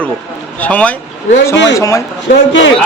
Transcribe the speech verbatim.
সময় সময় সময়